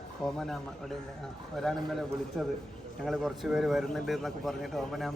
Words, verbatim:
ഓമനാമ്മ ഇവിടെ ഇല്ല. ഒരാണ് ഇന്നലെ വിളിച്ചത്, ഞങ്ങൾ കുറച്ച് പേര് വരുന്നുണ്ട് എന്നൊക്കെ പറഞ്ഞിട്ട് ഓമനാമ്മ